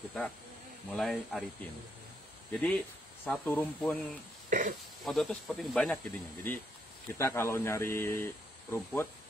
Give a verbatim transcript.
kita mulai arifin. Jadi satu rumpun kodok itu seperti ini banyak jadinya. Jadi kita kalau nyari rumput